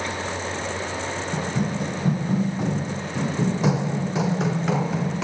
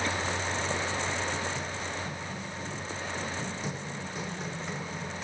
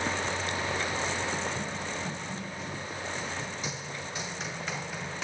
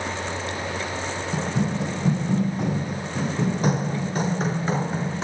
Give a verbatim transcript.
(no speech)